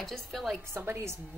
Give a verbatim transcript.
I just feel like somebody's